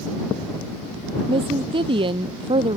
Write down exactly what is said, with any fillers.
Missus Vivian further